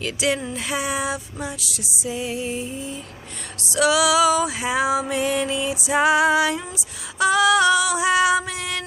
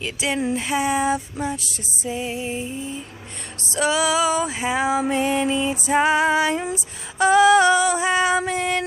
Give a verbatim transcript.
You didn't have much to say. So how many times, oh how many